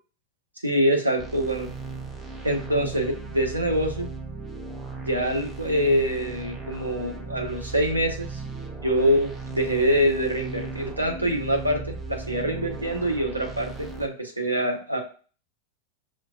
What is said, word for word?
Sí, exacto. Bueno, entonces de ese negocio, ya eh, como a los seis meses, yo dejé de, de reinvertir tanto y una parte la seguía reinvirtiendo y otra parte la empecé a, a